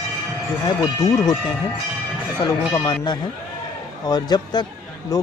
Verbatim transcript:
जो है वो दूर होते हैं, ऐसा लोगों का मानना है। और जब तक लोग